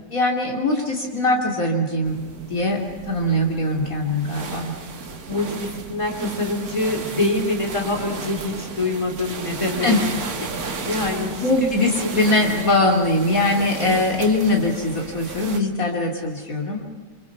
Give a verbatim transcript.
Yani multidisipliner tasarımcıyım diye tanımlayabiliyorum kendimi galiba. Multidisipliner tasarımcı deyimini daha önce hiç duymadım. Neden? Yani multidisipline bağlıyım. Yani e, elimle de çizip çalışıyorum, dijitalde de çalışıyorum.